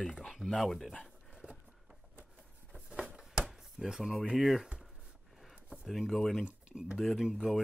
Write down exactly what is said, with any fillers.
There you go. Now it did. This one over here didn't go in. Didn't go in.